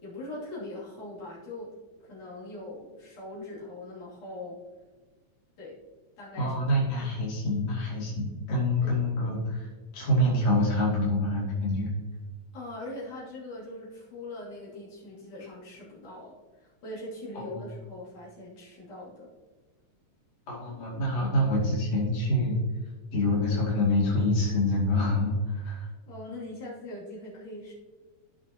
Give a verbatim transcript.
也不是说特别厚吧，就可能有手指头那么厚，对，大概是哦，那应该还行吧，还行，跟跟那对。个粗面条差不多吧，感觉。呃，而且它这个就是出了那个地区基本上吃不到，我也是去旅游的时哦候发现吃到的。哦，那那我之前去旅游的时候可能没注意吃这个。哦，那你下次有机会可以试。